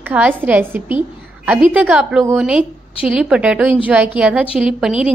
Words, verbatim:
खास रेसिपी। अभी तक आप लोगों ने चिली पोटैटो एंजॉय किया था, चिली पनीर